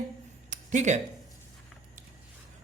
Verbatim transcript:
ठीक है।